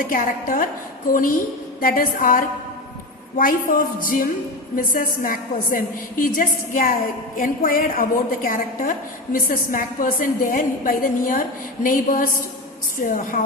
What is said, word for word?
the character Connie, that is our wife of Jim, Missus Macpherson. He just inquired about the character Missus Macpherson there by the near neighbor's house.